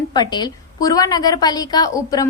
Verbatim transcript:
पटेल, पूर्व नगरपालिका उपप्रमुख